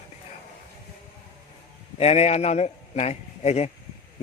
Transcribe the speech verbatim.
แอร์ในอันนอนนึกไหนเอ้ย